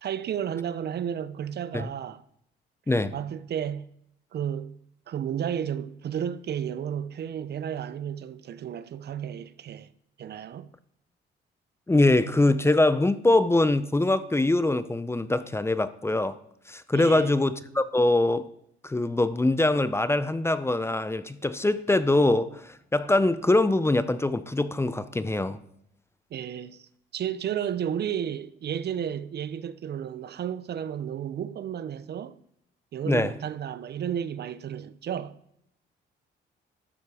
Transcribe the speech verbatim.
타이핑을 한다거나 하면은 네. 글자가 네. 맡을 때 그, 그 문장이 좀 부드럽게 영어로 표현이 되나요? 아니면 좀 들쭉날쭉하게 이렇게 되나요? 예, 그 제가 문법은 고등학교 이후로는 공부는 딱히 안 해봤고요. 예, 그래가지고 제가 뭐 그 뭐 문장을 말을 한다거나 아니면 직접 쓸 때도 약간 그런 부분 약간 조금 부족한 것 같긴 해요. 예. 제, 저는 이제 우리 예전에 얘기 듣기로는 한국 사람은 너무 문법만 해서 영어를 네. 못한다, 뭐 이런 얘기 많이 들으셨죠?